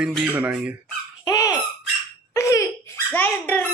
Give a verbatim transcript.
हिंदी बनाएंगे।